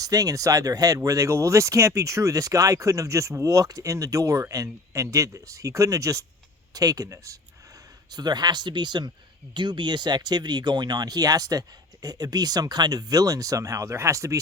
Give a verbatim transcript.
thing inside their head where they go, well, this can't be true. This guy couldn't have just walked in the door and, and did this. He couldn't have just taken this. So there has to be some dubious activity going on. He has to be some kind of villain somehow. There has to be